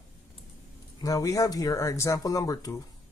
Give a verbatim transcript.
Now we have here our example number two.